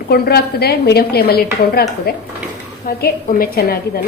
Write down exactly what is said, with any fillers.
ಕೊಂಡ್ರೂ ಆಗ್ತದೆ, ಮೀಡಿಯಂ ಫ್ಲೇಮಲ್ಲಿ ಇಟ್ಕೊಂಡ್ರೂ ಆಗ್ತದೆ. ಹಾಗೆ ಒಮ್ಮೆ ಚೆನ್ನಾಗಿ ಇದನ್ನು